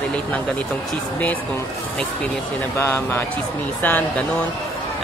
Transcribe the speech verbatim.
relate ng ganitong chismis, kung na-experience nyo na ba mga chismisan, ganun.